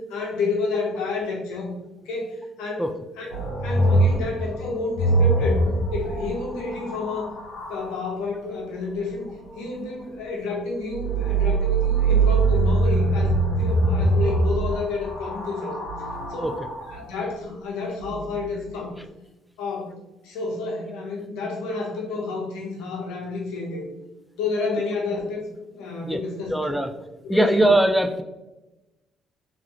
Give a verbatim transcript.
and deliver the entire lecture. Okay, and Okay. and and again that lecture won't be scripted. It He won't be reading from a uh, PowerPoint uh, presentation. He will be uh, interacting with you, interacting with you impromptu, normally, as we, as like both of us are kind of talking to each other. So Okay. that's uh, that's how far it has come. Uh, so, so I mean that's one aspect of how things are rapidly changing. Though there are many other aspects uh, to Yeah. discuss with You're. you. Uh, yeah. Yes, You're. Uh,